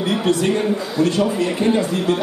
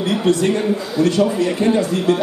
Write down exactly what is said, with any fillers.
Lied besingen und ich hoffe, ihr kennt das Lied mit